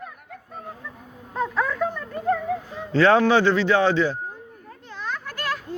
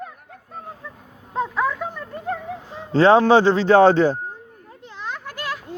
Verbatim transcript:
Bak arkama bir döndüm. Yanmadı bir daha hadi. Hadi hadi.